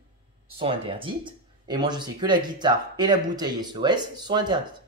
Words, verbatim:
sont interdites, et moi je sais que la guitare et la bouteille S O S sont interdites.